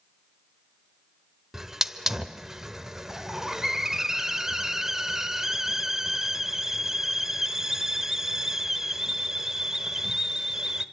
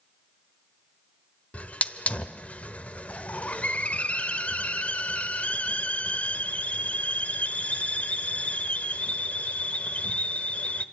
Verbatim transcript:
(no speech)